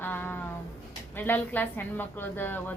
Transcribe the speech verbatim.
middle class ಹೆಣ್ಮಕ್ಳದ